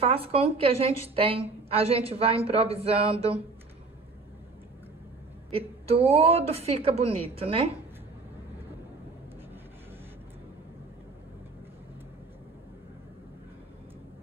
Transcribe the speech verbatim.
Faz com o que a gente tem, a gente vai improvisando e tudo fica bonito, né?